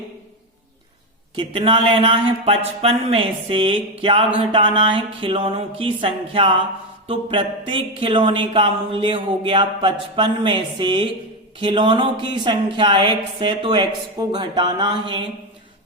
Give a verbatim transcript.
कितना लेना है, पचपन में से क्या घटाना है, खिलौनों की संख्या। तो प्रत्येक खिलौने का मूल्य हो गया पचपन में से खिलौनों की संख्या x है तो x को घटाना है।